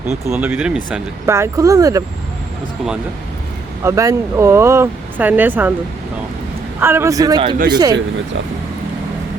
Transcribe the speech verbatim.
Bunu kullanabilir miyiz sence? Ben kullanırım. Nasıl kullanacaksın? Aa, ben o sen ne sandın? Tamam. Araba sürmek gibi bir şey. Etrafını.